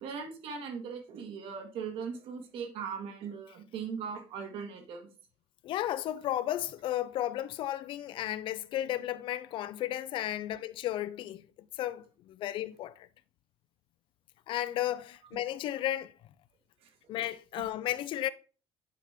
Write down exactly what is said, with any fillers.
Parents can encourage the, uh, children to stay calm and uh, think of alternatives. Yeah, so problems, uh, problem solving and skill development, confidence and maturity. It's a very important. And uh, many children, man, uh, many children